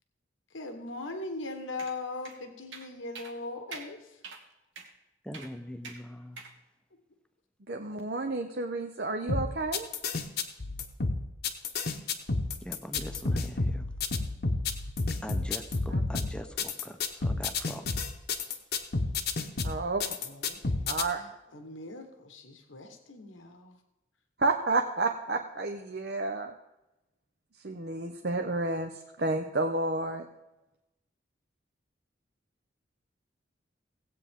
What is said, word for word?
Good morning, Yellow. Good to hear your voice. Good morning, Mom. Good morning, Teresa. Are you okay? Yep, I'm just laying here. I just I just woke up, so I got trouble. Oh, okay. All right. A miracle. She's resting, y'all. Yeah. She needs that rest. Thank the Lord.